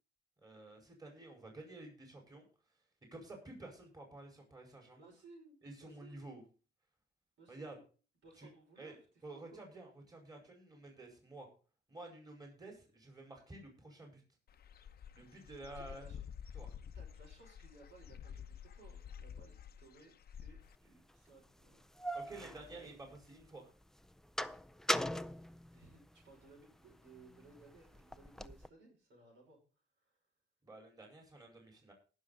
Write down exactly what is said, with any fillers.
Euh, cette année, on va gagner la Ligue des Champions. Et comme ça, plus personne ne pourra parler sur Paris Saint-Germain. Bah, si, et sur bah, mon si. niveau. Bah, regarde. Bah, tu... hey, retiens bien, retiens bien. Tu as Nuno Mendes, moi. Moi, Nuno Mendes, je vais marquer le prochain but. Le but de la victoire. Putain, la chance qu'il y a là, il a pas été très fort. Il a pas été et ça. Ok, les dernières, il m'a passé une fois. Tu parles de l'année de, de, de l'année dernière, de cette année, ça l'a là-bas. Bah, l'année dernière, c'est en demi-finale.